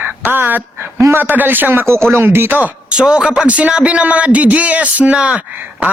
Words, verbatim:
at matagal siyang makukulong dito. So kapag sinabi ng mga D D S na uh,